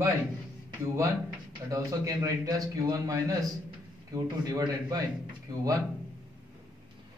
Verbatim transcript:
by Q one, that also can write it as Q one minus Q two divided by Q one.